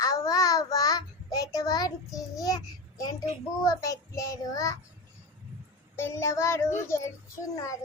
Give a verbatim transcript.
అవ్వ అవ్వ పెద్దవాడికి ఎంత బువ్వ పెట్టలేదు, పిల్లవాడు ఏడుస్తున్నారు.